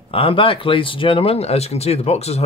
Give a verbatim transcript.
I'm back, ladies and gentlemen. As you can see, the box is